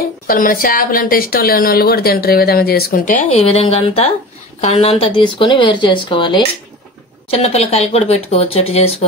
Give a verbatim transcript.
మన చేపలు అంటే ఇష్టం లేని వాళ్ళు కూడా తింటారు ఈ విధంగా చేసుకుంటే. ఈ విధంగా అంతా కన్నంతా తీసుకుని వేరు చేసుకోవాలి. చిన్న పిల్లకాయలు కూడా పెట్టుకోవచ్చు అటు చేసుకోవాలి.